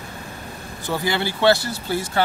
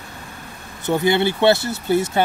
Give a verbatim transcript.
So if you have any questions, please contact